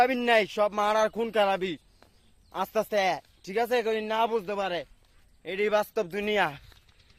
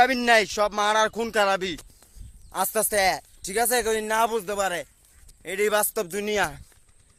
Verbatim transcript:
নাই সব মারার খুন খারাপি আস্তে আস্তে, ঠিক আছে? না বুঝতে পারে এটাই বাস্তব দুনিয়া।